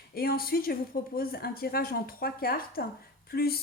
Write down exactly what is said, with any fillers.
Et ensuite, je vous propose un tirage en trois cartes, plus